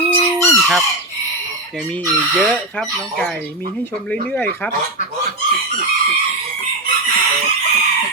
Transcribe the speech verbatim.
ครับยังมีอีกเยอะครับน้องไก่มีให้ชมเรื่อยๆครับ